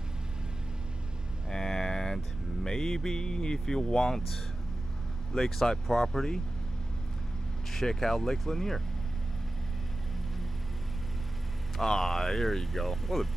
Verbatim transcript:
And maybe if you want lakeside property, check out Lake Lanier. Ah, here you go. What a